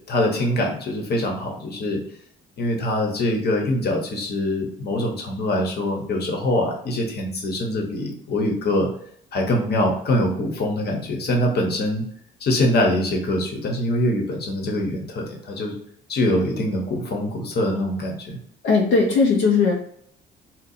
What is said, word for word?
他的听感就是非常好，就是因为他的这个韵脚其实某种程度来说，有时候啊一些填词甚至比国语歌还更妙，更有古风的感觉。虽然它本身是现代的一些歌曲，但是因为粤语本身的这个语言特点，它就具有一定的古风古色的那种感觉。哎，对，确实就是